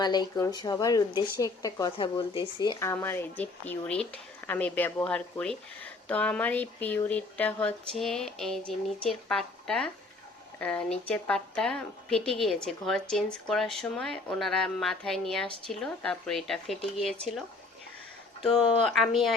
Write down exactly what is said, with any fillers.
আলাইকুম সবার উদ্দেশ্যে একটা কথা বলতেছি। আমার এই যে পিউরিট আমি ব্যবহার করি, তো আমার এই পিউরিটটা হচ্ছে এই যে নিচের পাটটা নিচের পাটটা ফেটে গিয়েছে। ঘর চেঞ্জ করার সময় ওনারা মাথায় নিয়ে আসছিল, তারপর এটা ফেটে গিয়েছিল। তো আমি